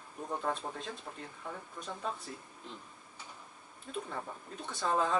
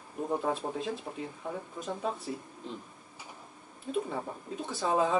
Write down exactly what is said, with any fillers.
Local transportation seperti halnya perusahaan taksi. Hmm. Itu kenapa? Itu kesalahan